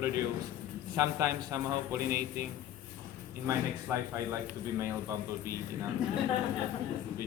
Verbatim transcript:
produce, sometimes somehow pollinating. In my next life, I'd like to be male bumblebee, you know.